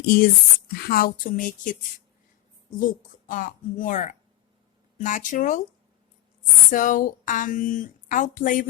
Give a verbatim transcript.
is how to make it look uh, more natural. So um, I'll play with